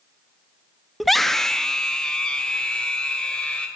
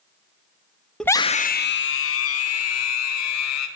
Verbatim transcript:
(no speech)